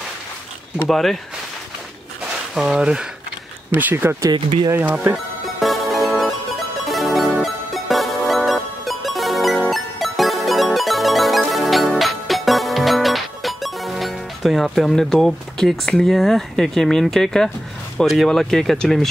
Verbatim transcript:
गुब्बारे और मिशी का केक भी है यहाँ पे। तो यहाँ पे हमने दो केक्स लिए हैं, एक ये मेन केक है और ये वाला केक एक्चुअली